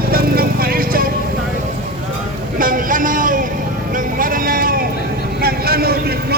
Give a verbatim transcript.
ng paisog, ng lanaw, ng maranaw, ng lanaw,